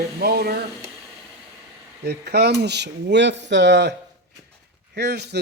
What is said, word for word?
motor. It comes with, uh, here's the